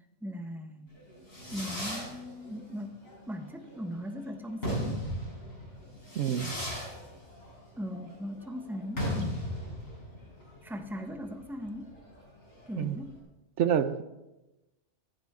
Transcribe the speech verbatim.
là nó, nó bản chất của nó rất là trong sáng. Ừ. Ờ, nó trong sáng, phải trái rất là rõ ràng, kiểu ừ. Thế là